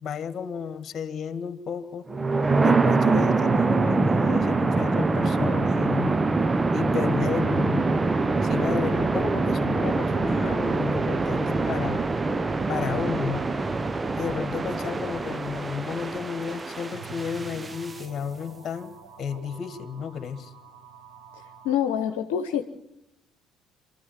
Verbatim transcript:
vaya como cediendo un poco al hecho de tener la oportunidad de ser muchas otras personas y, y perder, sí me duele un poco porque son momentos muy, muy importantes para, para uno, ¿no? Y de pronto pensar como que en algún momento de mi vida siempre estuvieron ahí y que ahora no están, es difícil, ¿no crees? No, bueno, tú, tú sí